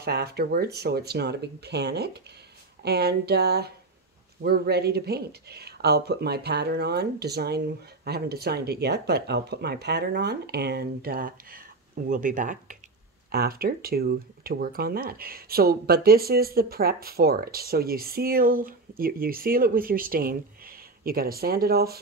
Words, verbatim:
afterwards, so it's not a big panic. And uh, we're ready to paint. I'll put my pattern on, design, I haven't designed it yet, but I'll put my pattern on, and uh, we'll be back after to to work on that. So, but this is the prep for it. So you seal, you, you seal it with your stain. You got to sand it all